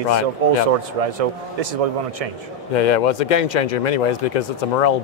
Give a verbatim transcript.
right. of all yep. sorts, right? So this is what we want to change. Yeah, yeah. Well, it's a game changer in many ways because it's a morale